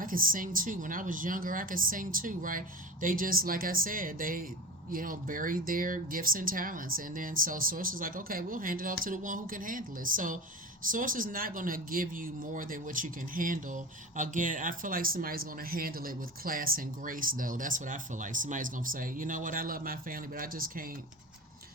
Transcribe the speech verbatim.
I could sing too. When I was younger, I could sing too, right? They just, like I said, they, you know, buried their gifts and talents. And then so Source is like, okay, we'll hand it off to the one who can handle it. So Source is not going to give you more than what you can handle. Again, I feel like somebody's going to handle it with class and grace, though. That's what I feel like. Somebody's going to say, you know what, I love my family, but I just can't